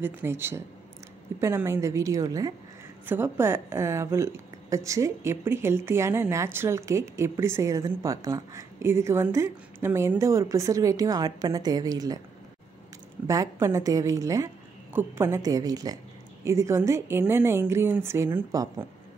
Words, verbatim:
With nature. இப்போ நம்ம இந்த வீடியோவில் சிவப்பு அவல் வச்சு எப்படி ஹெல்த்தியான நேச்சுரல் கேக் எப்படி செய்கிறதுன்னு பார்க்கலாம். இதுக்கு வந்து நம்ம எந்த ஒரு ப்ரிசர்வேட்டிவும் ஆட் பண்ண தேவையில்லை, பேக் பண்ண தேவையில்லை, குக் பண்ண தேவையில்லை. இதுக்கு வந்து என்னென்ன இன்க்ரீடியன்ட்ஸ் வேணும்னு பார்ப்போம்.